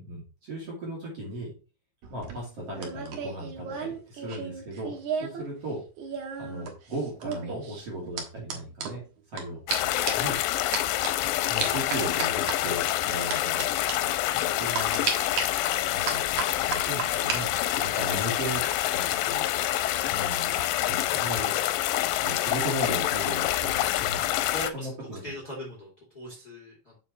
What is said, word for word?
うん、昼食の時に、まあ、パスタ食べたりご飯食べたりってするんですけど、そうするとあの午後からのお仕事だったり何かね作業に集中力ができて、抜けにくく特定の食べ物と糖質